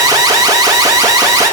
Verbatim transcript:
(no speech)